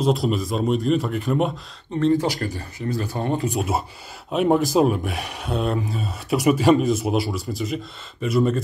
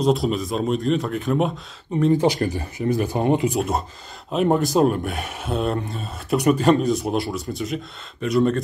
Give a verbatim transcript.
ოცდათხმეტზე წარმოიდგინეთ, აქ იქნება მინი ტაშკენტი, შემიძლია თამამად უწოდო. აი მაგისტრალები, თექვსმეტი ამბიზე სხვადასხვა პრინციპში, ბერჯერ